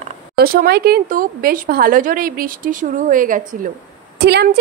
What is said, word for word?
তো সময় কিন্তু বেশ ভালো জোরেই বৃষ্টি শুরু হয়ে গেছিল। ছিলাম যে